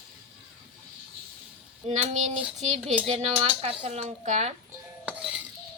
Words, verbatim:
নামিয়ে নিচ্ছি ভেজে নেওয়া কাঁচা লঙ্কা।